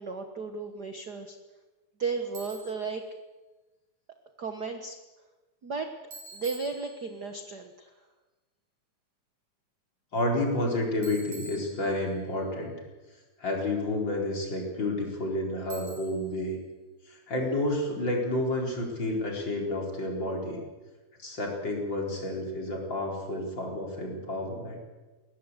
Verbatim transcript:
not to do measures they were the like comments, but they were like inner strength. Body positivity is very important. Every woman is like beautiful in her own way, and no, sh- like no one should feel ashamed of their body. Accepting oneself is a powerful form of empowerment.